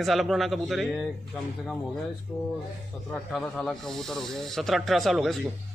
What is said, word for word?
साल पुराना कबूतर है ये? कम से कम हो गया इसको सत्रह अठारह साल कबूतर हो गया। सत्रह अठारह साल हो गए इसको।